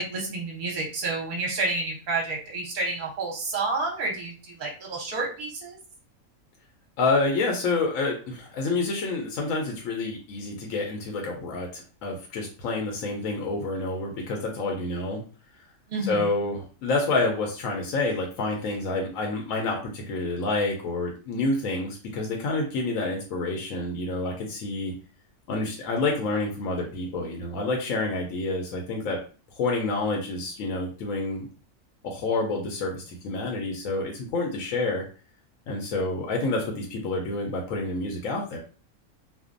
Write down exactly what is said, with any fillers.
listening to music. So when you're starting a new project, are you starting a whole song or do you do like little short pieces? Uh, yeah, so uh, as a musician, sometimes it's really easy to get into like a rut of just playing the same thing over and over because that's all you know. Hmm. So that's why I was trying to say, like, find things I, I might not particularly like or new things because they kind of give me that inspiration. You know, I could see, understand. I like learning from other people. You know, I like sharing ideas. I think that hoarding knowledge is, you know, doing a horrible disservice to humanity. So it's important to share. And so I think that's what these people are doing by putting the music out there.